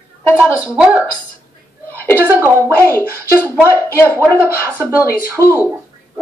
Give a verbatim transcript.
That's how this works. It doesn't go away. Just what if? What are the possibilities? Who?